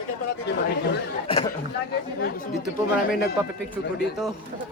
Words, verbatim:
Dito po maraming nagpapapicture po dito.